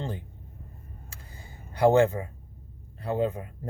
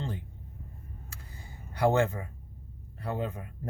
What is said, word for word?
only. However, however,